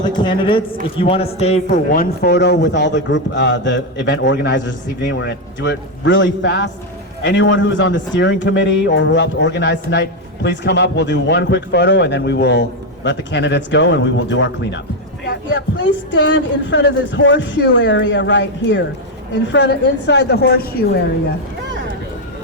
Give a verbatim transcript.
The candidates, if you want to stay for one photo with all the group, uh, the event organizers this evening, we're going to do it really fast. Anyone who's on the steering committee or who helped organize tonight, please come up. We'll do one quick photo and then we will let the candidates go and we will do our cleanup. Yeah, yeah, please stand in front of this horseshoe area right here, in front of inside the horseshoe area.